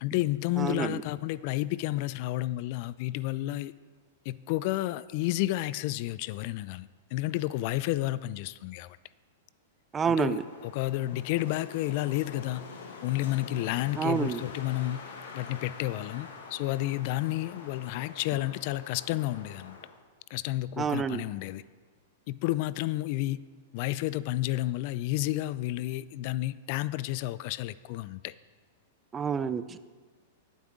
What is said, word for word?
అంటే ఇంత ముందులాగా అవునండి. కాకుండా ఇప్పుడు ఐపీ కెమెరాస్ రావడం వల్ల వీటి వల్ల ఎక్కువగా ఈజీగా యాక్సెస్ జేయొచ్చు ఎవరైనా గాని. ఎందుకంటే ఇదొక వైఫై ద్వారా పనిచేస్తుంది గాబట్టి. అంటే అవునండి. ఒక ద డికేడ్ బ్యాక్ ఇలా లేదు గదా! ఓన్లీ మనకి ల్యాన్ కేబుల్స్ అవునండి. తోటి మనం వాటిని పెట్టేవాళ్ళం. సో, అది దాన్ని వాళ్ళు హ్యాక్ చేయాలంటే చాలా కష్టంగా ఉండేదన్నమాట. కష్టంతో కూడుకున్న పనే అవునండి. ఉండేది. ఇప్పుడు మాత్రం ఇవి వైఫైతో పనిచేయడం వల్ల ఈజీగా వీళ్ళు ఈ దాన్ని ట్యాంపర్ చేసే అవకాశాలు ఎక్కువగా ఉంటాయి. అవునండి.